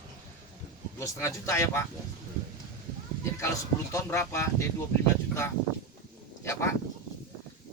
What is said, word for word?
Dua setengah juta ya Pak. Jadi kalau sepuluh ton berapa? Jadi dua puluh lima juta. Ya Pak.